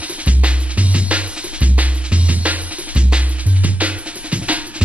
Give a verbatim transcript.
(no speech)